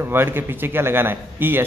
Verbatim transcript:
word के पीछे क्या लगाना है, ई एस